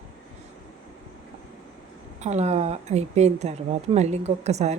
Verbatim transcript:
అలా అయిపోయిన తర్వాత మళ్ళీ ఇంకొకసారి